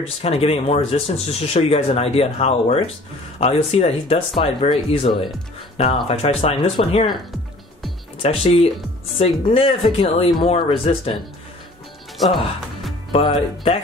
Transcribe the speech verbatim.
Just kind of giving it more resistance just to show you guys an idea on how it works. Uh, you'll see that he does slide very easily. Now if I try sliding this one here, it's actually significantly more resistant. Ugh. But that